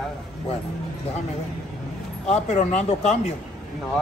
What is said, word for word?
Bueno, déjame ver. Ah, pero no ando cambio. No.